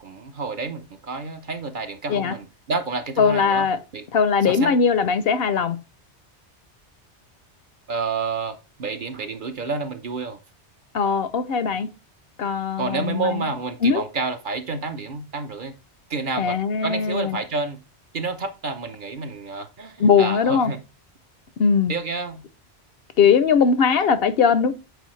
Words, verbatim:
Cũng hồi đấy mình cũng có thấy người ta điểm cao Vậy hơn hả? mình, đó cũng là cái thứ Thường hai nữa, là bị thường là so điểm bao sánh. nhiêu là bạn sẽ hài lòng? Ờ, bảy điểm, bảy điểm rưỡi trở lên là mình vui rồi. Ồ, ô kê bạn. Còn nếu mấy Còn môn ngoài mà mình ừm kỳ hứm. vọng cao là phải trên tám điểm, tám rưỡi, kỳ nào mà có năng khiếu là À. phải trên, chứ nếu thấp là mình nghĩ mình, ờ, Buồn à, đó, đúng hơi hông? Ừm. tiếc chớ. Kiểu giống như môn hóa là phải trên, đúng